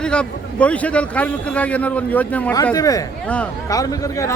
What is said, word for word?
ಈಗ ಭವಿಷ್ಯದಲ್ಲಿ ಕಾರ್ಮಿಕರಿಗಾಗಿ ಏನಾದ್ರು ಒಂದು ಯೋಜನೆ ಮಾಡ್ತೀವಿ ಕಾರ್ಮಿಕರಿಗೆ